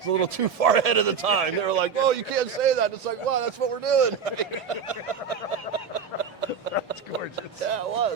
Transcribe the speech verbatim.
It's a little too far ahead of the time. They were like, "Oh, you can't say that." It's like, "Wow, that's what we're doing." That's gorgeous. Yeah, it was.